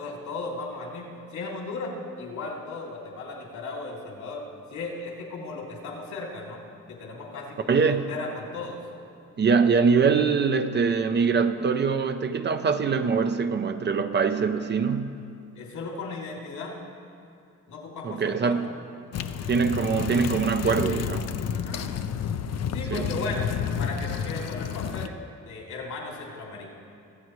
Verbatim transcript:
Todos, todos vamos al mismo. Si es en Honduras, igual todo, Guatemala, Nicaragua, El Salvador. Si es, es que como lo que estamos cerca, ¿no? Que tenemos casi frontera con todos. Y a, y a nivel este, migratorio, este, ¿qué tan fácil es moverse como entre los países vecinos? Es solo con la identidad. No ocupamos. Ok, exacto. Tienen como, tienen como un acuerdo, digamos. Sí, porque bueno, para que se quede con el papel de hermanos centroamericanos.